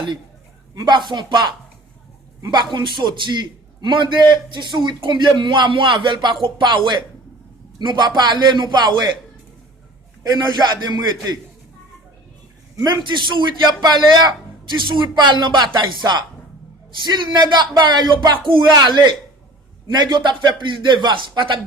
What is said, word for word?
M'ba font pas. M'ba kon sorti. Mande ti souit combien mois mois avec pas pas ouais. Nous pas parler, nous pas ouais. Et dans jardin m'rete. Même ti souit y a parlé, ti souit parle dans bataille ça. S'il nèg ba yo pas courir aller, nèg yo t'a fait plus de vases, pas